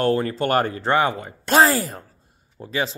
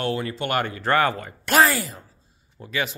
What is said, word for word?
when you pull out of your driveway. Bam! Well, guess what?